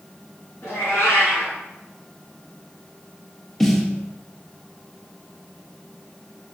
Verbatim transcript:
(no speech)